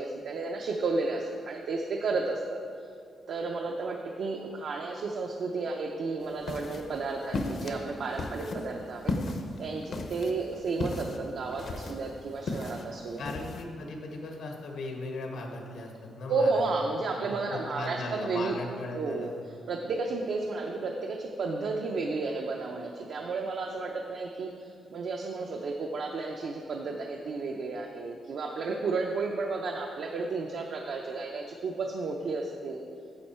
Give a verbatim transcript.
पाहिजे. त्यांनी त्यांना शिकवलेलं असतं आणि तेच ते करत असतात. तर मला तर वाटतं की खाण्याची संस्कृती आहे ती मला तर वाटतं पदार्थ आहेत जे आपले पारंपरिक पदार्थ आहेत त्यांचे ते सेमच असतात गावात असू द्यात किंवा शहरात असू द्यात. कारण की कधी-कधी कसं असतं वेगवेगळ्या भागातले असतात ना हो, हो. हां, म्हणजे आपल्या बघा ना महाराष्ट्रात उदाहरणार्थ वेगळी मराठवाड्यात हो. झालं. प्रत्येकाची मी तेच म्हणाले, की प्रत्येकाची पद्धत ही वेगळी आहे बनवण्याची. त्यामुळे मला असं वाटत नाही, की म्हणजे असं म्हणू शकतो, की कोकणातल्यांची जी पद्धत आहे ती वेगळी आहे किंवा आपल्याकडे पुरणपोळी पण बघा ना, आपल्याकडे तीन चार प्रकारची, काही-काहींची खूपच मोठी असते.